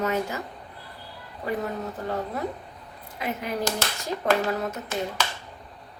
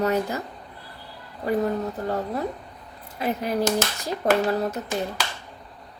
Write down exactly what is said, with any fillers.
ময়দা, পরিমাণ মতো লবণ, আর এখানে নিয়ে নিচ্ছি পরিমাণ মতো তেল।